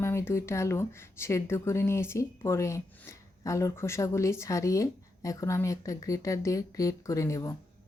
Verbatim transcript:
আমি দুইটা আলু সেদ্ধ করে নিয়েছি। পরে আলুর খোসাগুলি ছাড়িয়ে এখন আমি একটা গ্রেটার দিয়ে গ্রেট করে নেব।